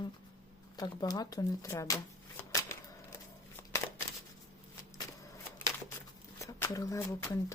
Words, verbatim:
так багато не треба. Так, королеву пентаклів.